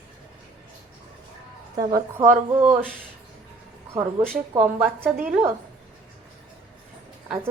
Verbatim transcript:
তারপর খরগোশ, খরগোশে কম বাচ্চা দিল।